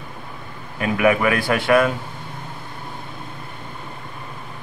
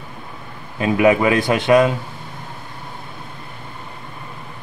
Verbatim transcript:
and BlackBerry session.